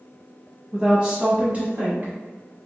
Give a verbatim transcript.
without stopping to think.